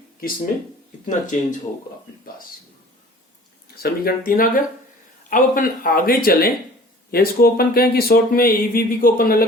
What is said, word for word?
किसमें इतना चेंज होगा अपने पास। समीकरण तीन आ गया। अब अपन आगे चलें, या इसको अपन कहें कि शॉर्ट में ईवीबी को अपन अलग